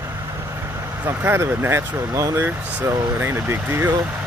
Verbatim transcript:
I'm kind of a natural loner, so it ain't a big deal.